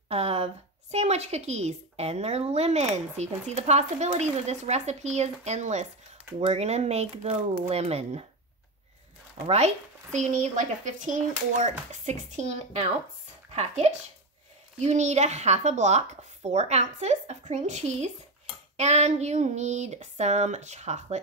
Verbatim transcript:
of sandwich cookies, and they're lemon. So you can see the possibilities of this recipe is endless. We're gonna make the lemon. All right, so you need like a fifteen or sixteen ounce package. You need a half a block, four ounces of cream cheese, and you need some chocolate